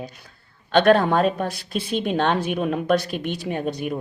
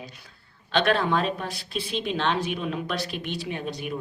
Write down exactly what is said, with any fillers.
अगर हमारे पास किसी भी नॉन ज़ीरो नंबर्स के बीच में अगर ज़ीरो